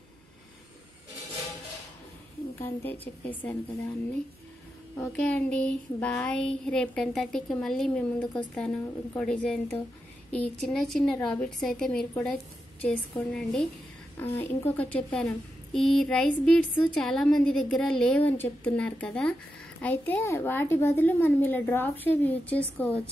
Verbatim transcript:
ఇంకంతే చెప్పేసాను కదా అన్నీ. ఓకే అండి, బాయ్. రేపు టెన్ థర్టీకి మళ్ళీ మీ ముందుకు వస్తాను ఇంకో డిజైన్తో. ఈ చిన్న చిన్న రాబిట్స్ అయితే మీరు కూడా చేసుకోండి. ఇంకొకటి చెప్పాను, ఈ రైస్ బీడ్స్ చాలామంది దగ్గర లేవని చెప్తున్నారు కదా, అయితే వాటి బదులు మనం ఇలా డ్రాప్ షేప్ యూజ్ చేసుకోవచ్చు.